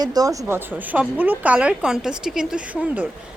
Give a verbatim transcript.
দশ বছর। সবগুলো কালার কন্ট্রাস্টই কিন্তু সুন্দর।